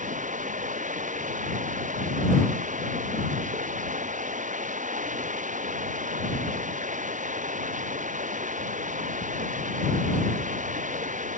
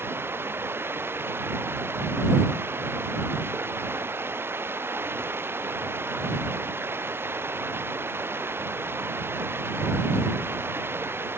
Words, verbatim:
(no speech)